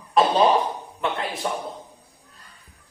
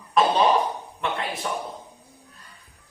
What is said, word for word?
Allah, maka insya Allah